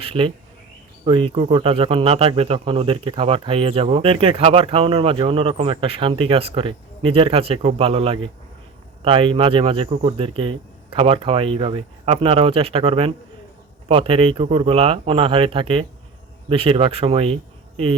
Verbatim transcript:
আসলে ওই কুকুরটা যখন না থাকবে তখন ওদেরকে খাবার খাইয়ে যাব। ওদেরকে খাবার খাওয়ানোর মাঝে অন্যরকম একটা শান্তি কাজ করে, নিজের কাছে খুব ভালো লাগে। তাই মাঝে মাঝে কুকুরদেরকে খাবার খাওয়াই এইভাবে। আপনারাও চেষ্টা করবেন। পথের এই কুকুরগুলা অনাহারে থাকে বেশিরভাগ সময়ই। এই